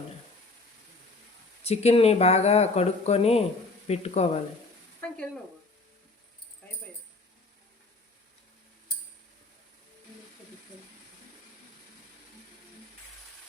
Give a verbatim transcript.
చికెన్ని బాగా కడుక్కొని పెట్టుకోవాలి.